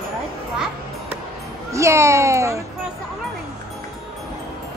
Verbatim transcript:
Good. Flat. Yay! Run across the orange.